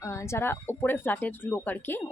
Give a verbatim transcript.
যারা উপরের ফ্ল্যাটের লোক আর কি